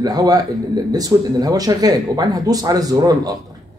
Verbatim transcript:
الهواء الاسود ان الهواء شغال، وبعدين هتدوس على الزرار الاخضر.